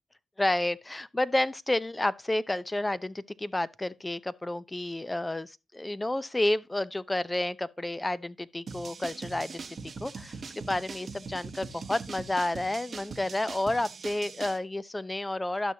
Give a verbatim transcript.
Right, but then still आपसे culture identity की बात करके कपड़ों की यू नो सेव जो कर रहे हैं कपड़े आइडेंटिटी को, कल्चरल आइडेंटिटी को, उसके बारे में ये सब जानकर बहुत मजा आ रहा है। मन कर रहा है और आपसे अ, ये सुने और और